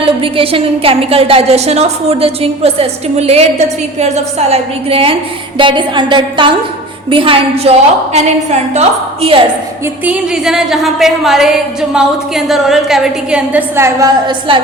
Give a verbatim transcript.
lubrication and chemical digestion of food. The chewing process stimulate the three pairs of salivary gland that is under tongue, behind jaw and in front of ears. ये तीन reason है जहाँ पे हमारे जो mouth के अंदर, oral cavity के अंदर सलाइवा